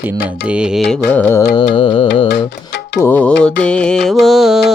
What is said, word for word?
ఎత్తిన దేవా ఓ దేవా.